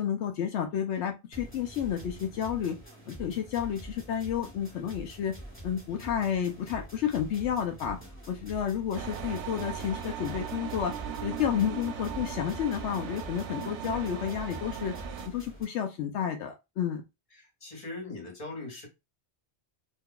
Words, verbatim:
能够减少对未来不确定性的这些焦虑。我觉得有些焦虑其实担忧，嗯，可能也是嗯不太不太不是很必要的吧。我觉得如果是自己做的前期的准备工作，这个调研工作更详尽的话，我觉得可能很多焦虑和压力都是都是不需要存在的。嗯。其实你的焦虑是